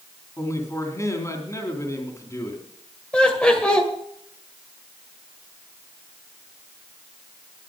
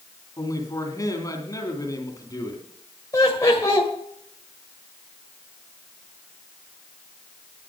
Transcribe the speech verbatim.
Only for him, I'd never been able to do it.